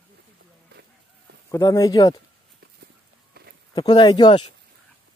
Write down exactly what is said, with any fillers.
Куда она идет? Ты куда идешь?